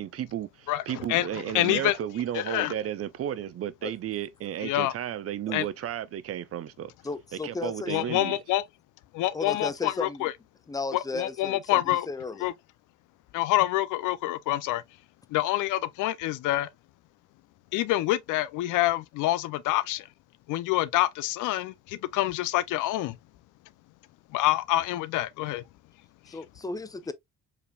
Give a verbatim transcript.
People, right. people and, in and America, even, we don't yeah. hold that as importance, but they did in ancient yeah. times. They knew and, what tribe they came from and stuff. So, they so kept over their one, one more, one, one, one more point, real quick. No, one, one, one more point, real, real. No, hold on, real quick, real quick, real quick. I'm sorry. The only other point is that even with that, we have laws of adoption. When you adopt a son, he becomes just like your own. But I'll, I'll end with that. Go ahead. So, so here's the thing.